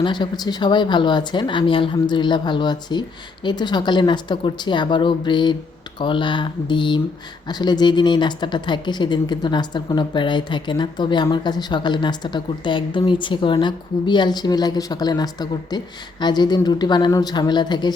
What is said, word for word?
আশা করছি সবাই ভালো আছেন। আমি আলহামদুলিল্লাহ ভালো আছি। এই তো সকালে নাস্তা করছি, আবারও ব্রেড, কলা, ডিম। আসলে যেই দিন এই নাস্তাটা থাকে সেদিন কিন্তু নাস্তার কোনো প্যারাই থাকে না। তবে আমার কাছে সকালে নাস্তাটা করতে একদমই ইচ্ছে করে না, খুবই আলসেমি লাগে সকালে নাস্তা করতে। আর যেদিন রুটি বানানোর ঝামেলা থাকে